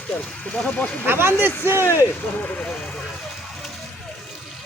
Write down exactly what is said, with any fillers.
আবার দিচ্ছে